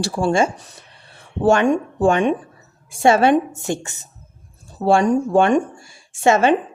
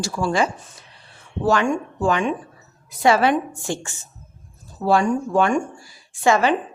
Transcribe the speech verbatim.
புரிஞ்சுக்கோங்க. One one seven six one one seven